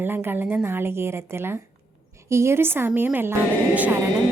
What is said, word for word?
വെള്ളം കളഞ്ഞ നാളികേരത്തിൽ. ഈ ഒരു സമയം എല്ലാവരും ശരണം